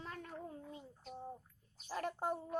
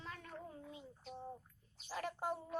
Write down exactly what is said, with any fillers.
mana umming ko. Sada ka